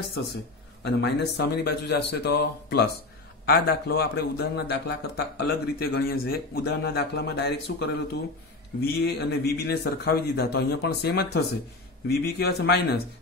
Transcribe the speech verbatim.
થશે અને માઇનસ સામેની બાજુ જશે તો પ્લસ. આ દાખલો આપણે ઉદાહરણના દાખલા કરતા અલગ રીતે ગણીએ છીએ. ઉદાહરણના દાખલામાં ડાયરેક્ટ શું કરેલું હતું, વીએ અને વીબી ને સરખાવી દીધા, તો અહીંયા પણ સેમ જ થશે. વીબી કેવા છે માઇનસ,